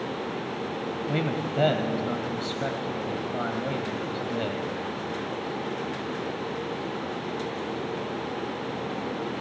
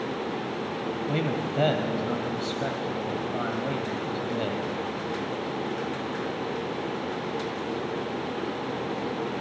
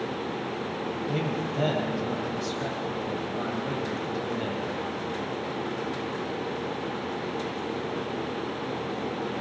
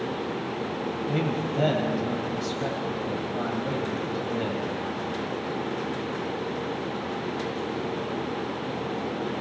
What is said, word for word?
Payment then is not irrespective of the prime wage today.